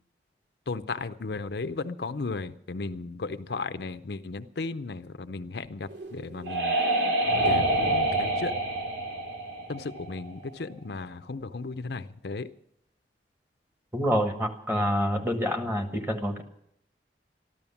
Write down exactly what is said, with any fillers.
tồn tại một người nào đấy, vẫn có người để mình gọi điện thoại này, mình nhắn tin này, và mình hẹn gặp để mà mình kể những cái chuyện tâm sự của mình, cái chuyện mà không được không vui như thế này đấy. Đúng rồi, hoặc là đơn giản là chỉ cần gọi